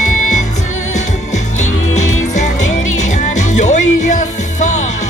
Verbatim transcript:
よいやっさー。